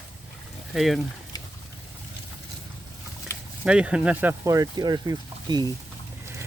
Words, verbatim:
Ayun. Ngayon nasa forty or fifty.